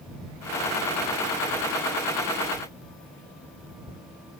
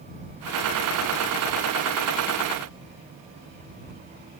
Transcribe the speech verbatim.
(no speech)